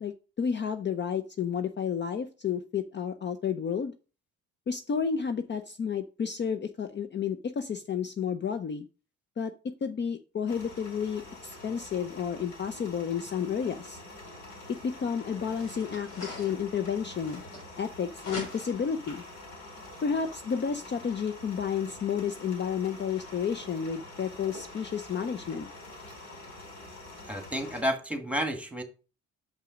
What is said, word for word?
Like, do we have the right to modify life to fit our altered world? Restoring habitats might preserve eco- I mean, ecosystems more broadly, but it could be prohibitively expensive or impossible in some areas. It becomes a balancing act between intervention, ethics, and feasibility. Perhaps the best strategy combines modest environmental restoration with careful species management. And I think adaptive management